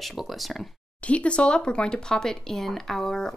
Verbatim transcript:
vegetable glycerin. To heat the sole up, we're going to pop it in our